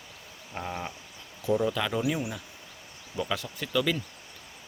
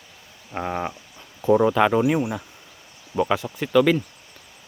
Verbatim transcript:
uh, Koro Taro New na Bokasok si Tobin